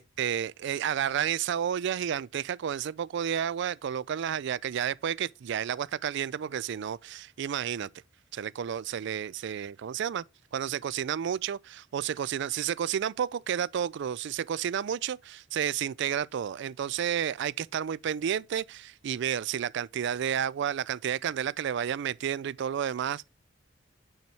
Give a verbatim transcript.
eh, eh, agarran esa olla gigantesca con ese poco de agua, colocan las hallacas, ya después que ya el agua está caliente, porque si no, imagínate, se le, colo- se le, se, ¿cómo se llama? Cuando se cocina mucho o se cocina, si se cocina un poco, queda todo crudo, si se cocina mucho, se desintegra todo. Entonces hay que estar muy pendiente y ver si la cantidad de agua, la cantidad de candela que le vayan metiendo y todo lo demás